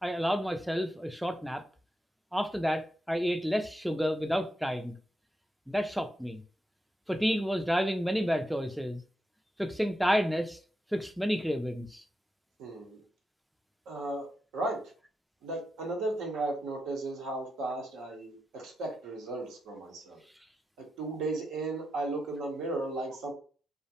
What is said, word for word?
I allowed myself a short nap. After that, I ate less sugar without trying. That shocked me. Fatigue was driving many bad choices. Fixing tiredness fixed many cravings. Hmm. Uh, right. That another thing I've noticed is how fast I expect results from myself. Like two days in, I look in the mirror like something